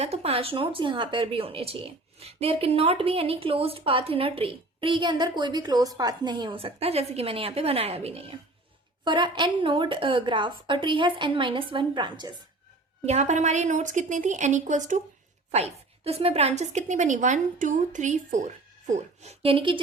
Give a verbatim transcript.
तो पांच नोड्स यहाँ पर भी होने चाहिए। There can not be any closed path in a tree, tree के अंदर कोई भी क्लोज पाथ नहीं हो सकता, जैसे कि मैंने यहाँ पे बनाया भी नहीं है। For a N node graph a tree has an minus one branches. यहाँ पर हमारी नोड्स कितनी थी, एन इक्वल्स टू फाइव, तो इसमें ब्रांचेस कितनी बनी, one two three four four, यानी कि